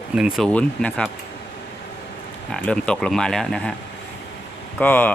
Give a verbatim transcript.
หนึ่งศูนย์นะครับเริ่มตกลงมาแล้วนะฮะก็